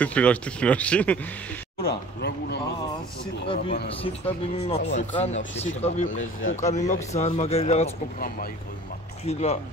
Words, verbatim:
Ty przynosi? სიტყვები მაქვს უკან სიტყვები უკან მაქვს ძალიან მაგარი რაღაც ყოფილა